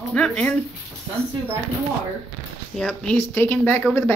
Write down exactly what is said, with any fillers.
Oh, no, and Sun's back in the water. Yep, he's taken back over the back.